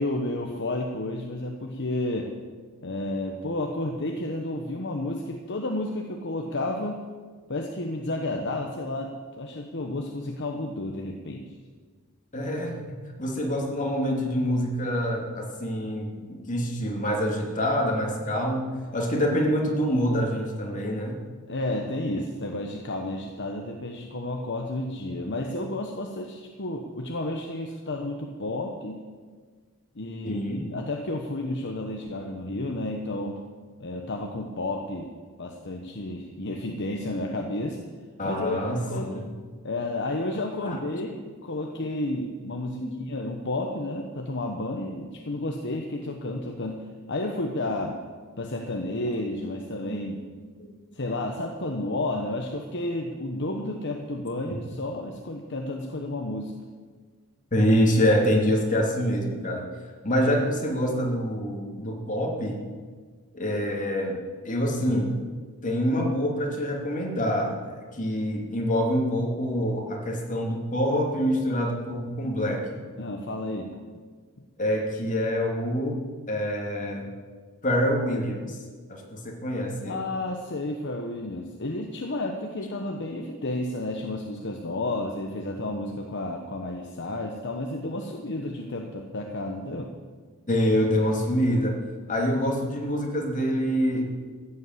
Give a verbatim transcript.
meio, meio eufórico hoje, mas é porque, é, pô, eu acordei querendo ouvir uma música e toda música que eu colocava parece que me desagradava, sei lá, tô achando que meu gosto musical mudou de repente. É, você gosta normalmente de música assim, que estilo? Mais agitada, mais calma? Acho que depende muito do humor da gente também, né? É, tem isso, esse negócio de calma e agitada depende de como eu acordo no dia. Mas eu gosto bastante, tipo, ultimamente eu tenho escutado muito pop. E Sim. até porque eu fui no show da Lady Gaga no Rio, né? Então é, eu tava com pop bastante em evidência na minha cabeça. Mas Ah, eu, sim. é, aí eu já acordei, coloquei uma musiquinha, um pop, né? Pra tomar banho. Tipo, não gostei, fiquei tocando, tocando. Aí eu fui pra, pra sertanejo, mas também, sei lá, sabe quando morre? Eu acho que eu fiquei o dobro do tempo do banho só escolhi, tentando escolher uma música. Ixi, é, tem dias que é assim mesmo, cara. Mas já que você gosta do, do pop, é, eu, assim, tenho uma boa para te recomendar, que envolve um pouco a questão do pop misturado um pouco com black, Ah, fala aí. é, que é o é, Pharrell Williams. Acho que você conhece ele. Ah, sei, foi o Williams. Ele tinha uma época que ele tava bem em evidência, né? Tinha umas músicas novas, ele fez até uma música com a, com a Miley Cyrus e tal, mas ele deu uma sumida de um tempo pra pra cá, não deu? Eu dei uma sumida. Aí eu gosto de músicas dele